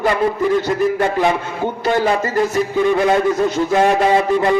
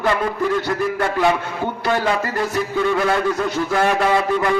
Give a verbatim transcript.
মন্ত্রী সেদিন দেখলাম কুত্তায় লাথি দিয়ে সিট করে ফেলাই দিয়েছে, সোজা দাঁড়াতে পারল